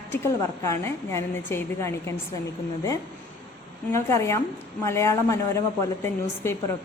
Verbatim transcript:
Practical വർക്കാണ് ഞാനിന്ന് ചെയ്ത് കാണിക്കാൻ ശ്രമിക്കുന്നത്. നിങ്ങൾക്കറിയാം, മലയാള മനോരമ പോലത്തെ ന്യൂസ് പേപ്പറൊക്കെ